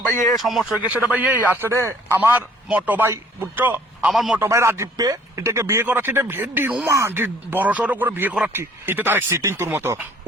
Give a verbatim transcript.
ভাই এ সমস্যা হয়ে গেছে রে ভাই, এই আসলে আমার মোটো ভাই বুঝছো, আমার মোটো ভাই রাজীব পে এটাকে বিয়ে করাচ্ছি, এটা ভেন্ডি রোমা যে বড় সড়ো করে বিয়ে করাচ্ছি, এটা তার সিটিং তোর মতো